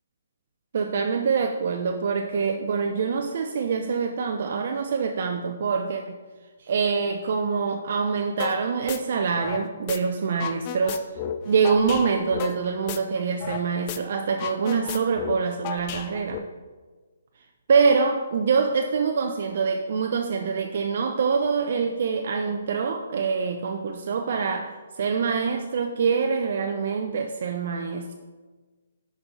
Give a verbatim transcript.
Totalmente de acuerdo, porque, bueno, yo no sé si ya se ve tanto, ahora no se ve tanto, porque eh, como aumentaron el salario de los maestros, llegó un momento donde todo el mundo quería ser maestro, hasta que hubo una sobrepoblación de la carrera. Pero yo estoy muy consciente de, muy consciente de que no todo el que entró, eh, concursó para ser maestro, quiere realmente ser maestro.